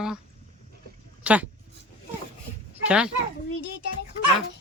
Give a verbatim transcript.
ચાલ ચાલ